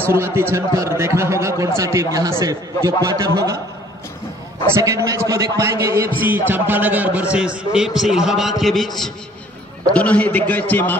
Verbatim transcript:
शुरुआती क्षण पर देखना होगा कौन सा टीम यहां से जो क्वार्टर होगा। सेकेंड मैच को देख पाएंगे FC Champanagar versus FC Allahabad के बीच। दोनों ही दिग्गज टीम